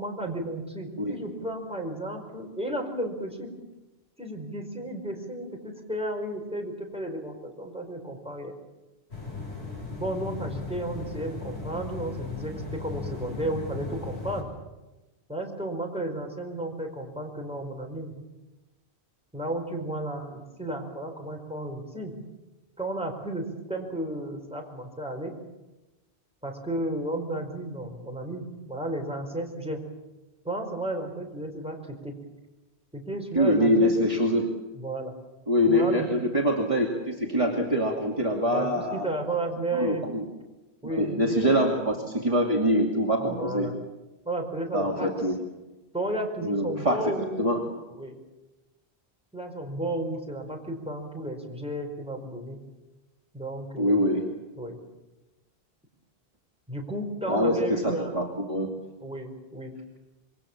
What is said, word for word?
manque à démontrer. Oui. Si je prends par exemple, et il est en train de réfléchir, si je dessine, il dessine une petite sphère, il essaie de te faire des démonstrations, toi tu ne comprends rien. Bon, nous on s'agitait, on essayait de comprendre, on se disait que c'était comme au secondaire où il fallait tout comprendre. Là, c'était au moment que les anciens nous ont fait comprendre que non, mon ami. Là où tu vois là, ici, là, voilà comment ils font réussir. Quand on a appris le système que ça a commencé à aller, parce qu'on nous a dit, non, mon ami, voilà les anciens sujets. Toi, c'est moi les anciens sujets, c'est pas traité. C'est qui est sujet. Il laisse les choses. Voilà. Oui, mais ne paie pas ton temps à écouter ce qu'il a traité, raconter là-bas. Ce qu'il t'a raconté là, oui. Les sujets là, c'est ce qui va venir et tout, on va composer. Voilà, ça en fait, oui. Donc, il y a toujours son fax, exactement. Oui. Là, son bord où c'est là-bas qu'il prend tous les sujets qu'il va vous donner. Donc, oui, oui. oui. Du coup, quand ah, on avait. C'était ça, ton parcours. Oui, oui.